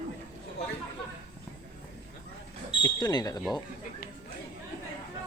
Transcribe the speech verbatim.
Ito na yung tatabo.